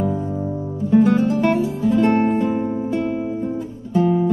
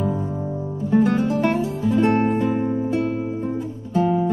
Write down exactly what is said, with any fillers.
(no speech)